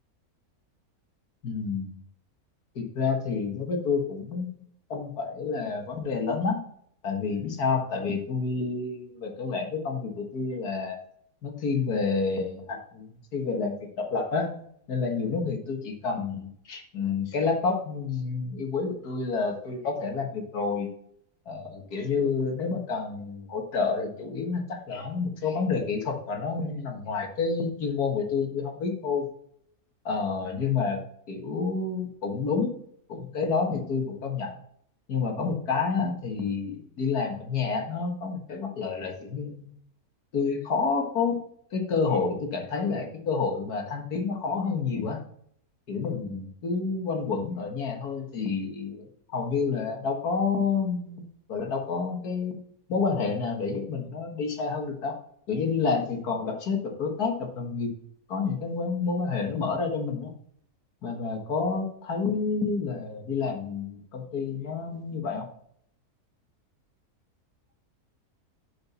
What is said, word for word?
Ừ. Thực ra thì đối với tôi cũng không phải là vấn đề lớn lắm, tại vì biết sao không? Tại vì tôi về cơ bản cái công việc của tôi là nó thiên về hoạt thiên về làm việc độc lập á, nên là nhiều lúc thì tôi chỉ cần ừm, cái laptop ừm, yêu quý của tôi là tôi có thể làm việc rồi. Ờ, kiểu như nếu mà cần hỗ trợ thì chủ yếu là chắc là một số vấn đề kỹ thuật mà nó nằm ngoài cái chuyên môn của tôi tôi không biết thôi. Ờ, nhưng mà kiểu cũng đúng, cũng cái đó thì tôi cũng công nhận. Nhưng mà có một cái á, thì đi làm ở nhà á, nó có một cái bất lợi là kiểu như tôi khó có cái cơ hội, tôi cảm thấy là cái cơ hội mà thăng tiến nó khó hơn nhiều á. Kiểu mình cứ quanh quẩn ở nhà thôi thì hầu như là đâu có, gọi là đâu có cái mối quan hệ nào để giúp mình nó đi xa hơn được đâu. Kiểu như đi làm thì còn gặp sếp, gặp đối tác, gặp đồng nghiệp, có những cái mối mối quan hệ nó mở ra cho mình đó. Bà bà có thấy là đi làm công ty nó như vậy không?